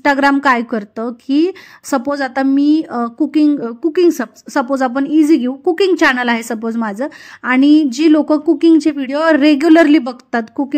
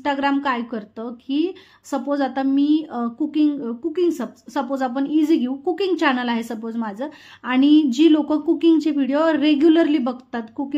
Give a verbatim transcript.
Instagram काय करतं की सपोज आता मी कुकिंग कुकिंग सपोज आपण इझी घेऊ, कुकिंग चॅनल आहे सपोज माझं, आणि जी लोक कुकिंगचे व्हिडिओ रेग्युलरली बघतात, कुकिंग